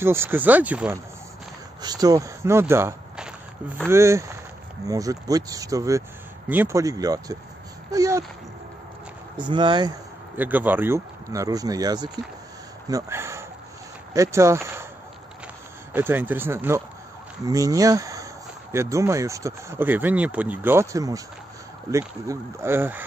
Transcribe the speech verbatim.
Хотел сказать вам, что, ну да, вы, может быть, что вы не полиглоты. Но я знаю, я говорю наружные языки, но это, это интересно. Но меня, я думаю, что, окей, вы не полиглоты, может,